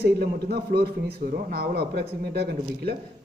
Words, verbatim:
சைடில் மட்டும்தான் floor finish வரும். நான் அவ்வளோ அப்ராக்சிமேட்டாக கண்டுபிடிக்கல.